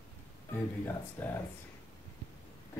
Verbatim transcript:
Baby got stats.